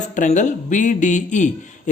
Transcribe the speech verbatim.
triangle B D E.